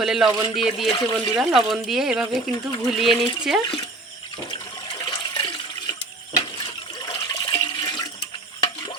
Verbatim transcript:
বলে লবণ দিয়ে দিয়েছে বন্ধুরা, লবণ দিয়ে এভাবে কিন্তু ঘুলিয়ে নিচ্ছে।